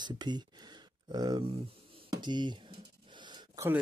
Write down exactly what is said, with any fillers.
recipe. Um, the